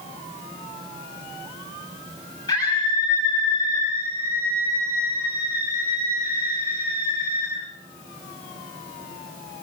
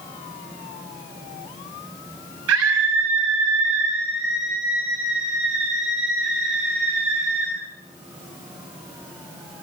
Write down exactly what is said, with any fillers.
(no speech)